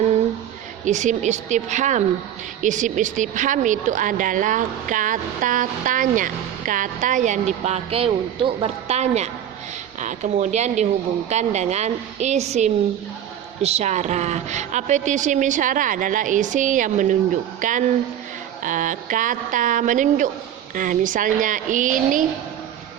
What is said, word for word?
Isim istifham. Isim istifham itu adalah kata tanya, kata yang dipakai untuk bertanya. Nah, kemudian dihubungkan dengan isim isyarah. Apa itu isim isyarah? Adalah isim yang menunjukkan uh, kata menunjuk. Nah, misalnya ini